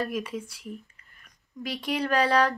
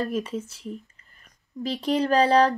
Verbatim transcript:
গেঁথেছি। বিকেলবেলা